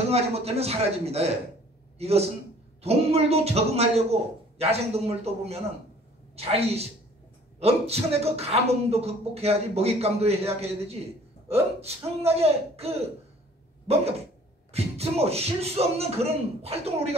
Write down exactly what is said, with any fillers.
적응하지 못하면 사라집니다. 이것은 동물도 적응하려고 야생동물도 보면은 자기 엄청나게 그 감염도 극복해야지, 먹잇감도 해야 되지, 엄청나게 그 뭔가 빈틈 뭐 쉴 수 없는 그런 활동을 우리가